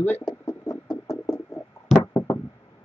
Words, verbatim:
do it.